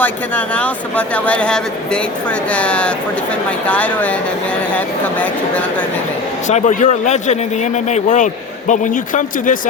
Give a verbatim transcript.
I can announce, but I already have a date for the for defend my title, and I'm very happy to come back to Bellator M M A. Cyborg, you're a legend in the M M A world, but when you come to this